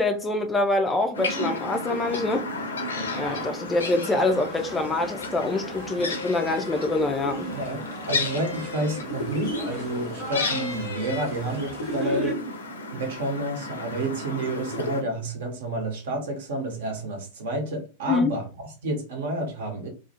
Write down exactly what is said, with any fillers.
jetzt so mittlerweile auch Bachelor, Master, meine ich, ne? Ja, ich dachte, die hat jetzt ja alles auf Bachelor, Master da umstrukturiert. Ich bin da gar nicht mehr drin, ja. Also, soweit ich weiß, noch nicht. Also, ich glaube, die Lehrer, die haben jetzt mittlerweile Bachelor, Master, aber jetzt hier in der Juristerei, da hast du ganz normal das Staatsexamen, das erste und das zweite. Aber was die jetzt erneuert haben,